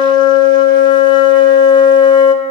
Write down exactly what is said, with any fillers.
(no speech)